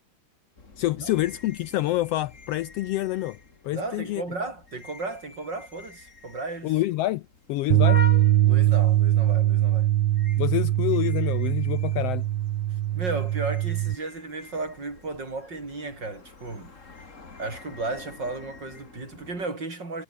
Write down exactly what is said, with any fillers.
Se eu, se eu ver eles com kit na mão, eu falo, pra isso tem dinheiro, né, meu? Pra isso Não, tem tem que dinheiro. cobrar, tem que cobrar, tem que cobrar, foda-se. Cobrar O eles. Luiz vai? O Luiz vai? Luiz não, Luiz não vai, Luiz não vai. Vocês excluem o Luiz, né, meu? O Luiz é gente boa pra caralho. Meu, pior que esses dias ele veio falar comigo, pô, deu uma peninha, cara. Tipo, acho que o Blas tinha falado alguma coisa do Pito, porque, meu, quem chamou a